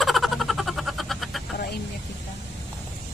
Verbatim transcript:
Parain niya kita.